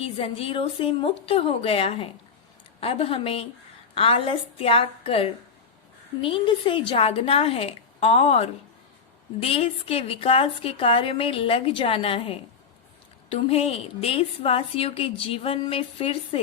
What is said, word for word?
की जंजीरों से मुक्त हो गया है। अब हमें आलस त्याग कर नींद से जागना है और देश के विकास के कार्य में लग जाना है। तुम्हें देशवासियों के जीवन में फिर से